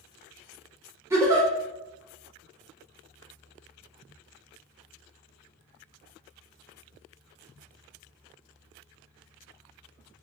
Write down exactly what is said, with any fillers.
(no speech)